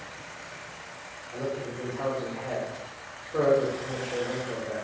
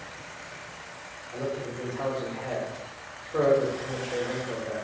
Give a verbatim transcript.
I looked at his intelligent head, further to make sure it looked like that.